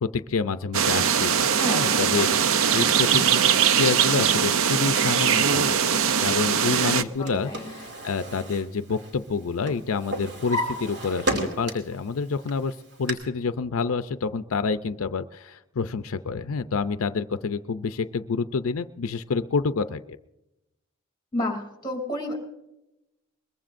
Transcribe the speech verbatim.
প্রতিক্রিয়া মাঝে, মাঝে আসছে। তবে এই প্রতিক্রিয়াগুলো আসলে খুবই সামান্য এবং এই মানুষগুলা অ্যা তাদের যে বক্তব্যগুলা এইটা আমাদের পরিস্থিতির উপরে আসলে পাল্টে যায়। আমাদের যখন আবার পরিস্থিতি যখন ভালো আসে তখন তারাই কিন্তু আবার প্রশংসা করে। হ্যাঁ? তো আমি তাদের কথাকে খুব বেশি একটা গুরুত্ব দেই না। বিশেষ করে কটু কথাকে। বাহ! তো পরিবা